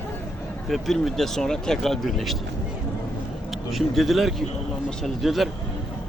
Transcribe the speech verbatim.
Ve bir müddet sonra tekrar birleşti. Şimdi dediler ki Allah mesela dediler